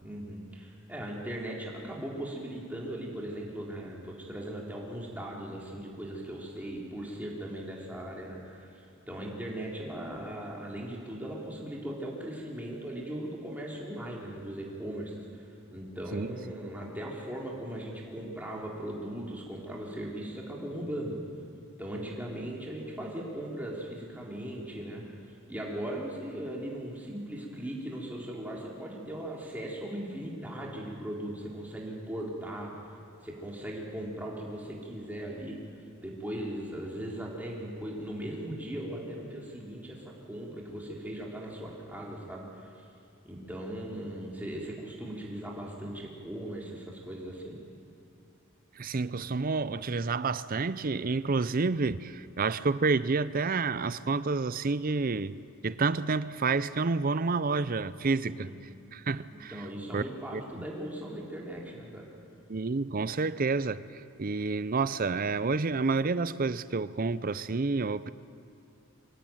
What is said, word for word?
Uhum. É, a internet ela acabou possibilitando ali, por exemplo, né, tô te trazendo até alguns dados assim de coisas que eu sei por ser também dessa área, né? Então a internet, ela, além de tudo, ela possibilitou até o crescimento ali de- do comércio online, né, dos e-commerces. Então, Sim, sim. até a forma como a gente comprava produtos, comprava serviços, acabou mudando. Então, antigamente a gente fazia compras fisicamente, né? E agora você ali num simples clique no seu celular você pode ter acesso a uma infinidade de produtos. Você consegue importar, você consegue comprar o que você quiser ali. Depois, às vezes até no mesmo dia ou até no dia seguinte, essa compra que você fez já está na sua casa, sabe? Então, você, você costuma utilizar bastante e-commerce, essas coisas assim? Sim, costumo utilizar bastante, e, inclusive, eu acho que eu perdi até as contas assim de, de tanto tempo que faz que eu não vou numa loja física. Então, isso é um impacto da evolução da internet, né, cara? Sim, com certeza. E, nossa, é, hoje a maioria das coisas que eu compro assim, eu